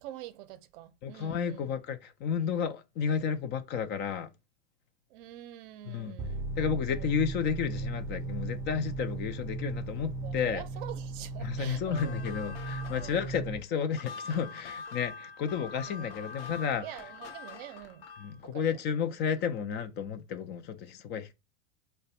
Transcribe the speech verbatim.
可愛い子たちか。もううん可愛い子ばっかり、運動が苦手な子ばっかだから、うん。ううん。だから僕絶対優勝できる自信があっただけ、もう絶対走ったら僕優勝できるなと思っいや、そりゃて、そうでしょ。まさにそうなんだけど、まあ中学生とね、競うわけ、競うね、こともおかしいんだけど、でもただ、いや、まあでもね、うん。うんここでわかるよ。注目されてもなと思って僕もちょっとそこは